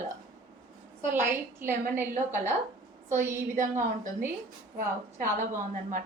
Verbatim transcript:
So light lemon yellow colour. So ఈ విధంగా ఉంటుంది. వావ్, చాలా బాగుంది అనమాట.